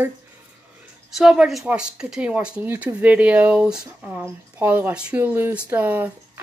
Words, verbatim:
So I might just watch, continue watching YouTube videos, um, probably watch Hulu stuff.